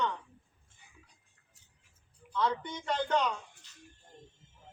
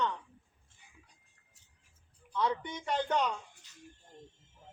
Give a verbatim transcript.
RT कायदा